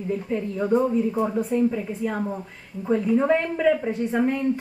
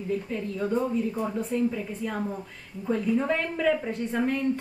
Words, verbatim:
del periodo. Vi ricordo sempre che siamo in quel di novembre, precisamente